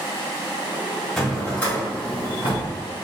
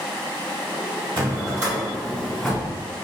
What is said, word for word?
(no speech)